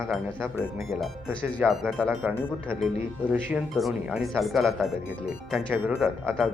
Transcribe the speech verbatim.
घालण्याचा प्रयत्न केला. तसेच या अपघाताला कारणीभूत ठरलेली रशियन तरुणी आणि चालकाला ताब्यात घेतले. त्यांच्या विरोधात आता